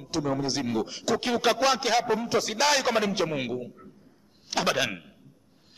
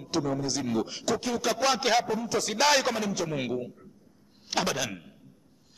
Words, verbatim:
mtume wa Mwenyezi Mungu. Kukiuka kwake hapo mtu asidai kama ni mcha Mungu abadan.